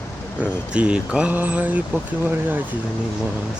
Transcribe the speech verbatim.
Тікай, поки варіантів нема.